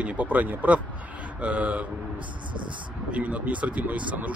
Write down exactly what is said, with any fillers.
попрания прав, именно административного истца,